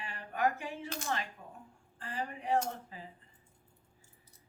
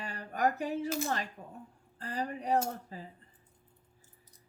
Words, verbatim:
I have Archangel Michael. I have an elephant.